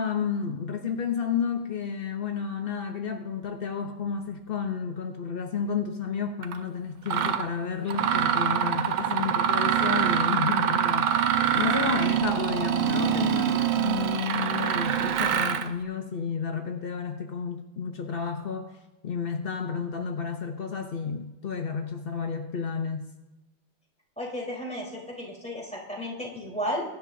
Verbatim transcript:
Mm, Recién pensando que, bueno, nada, quería preguntarte a vos cómo haces con, con tu relación con tus amigos cuando no tenés tiempo para verlos, porque bueno, está pasando un poco eso y no sé cómo manejarlo, digamos, ¿no? Tengo una estrecha con mis amigos y de repente ahora estoy con mucho trabajo y me estaban preguntando para hacer cosas y tuve que rechazar varios planes. Oye, déjame decirte que yo estoy exactamente igual